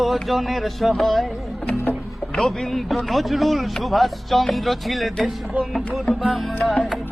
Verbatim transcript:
জনের সহায় রবীন্দ্র নজরুল সুভাষ চন্দ্র ছিলে দেশবন্ধুর বাংলায়।